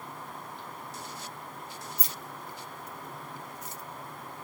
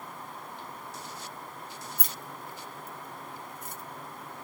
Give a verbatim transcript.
(no speech)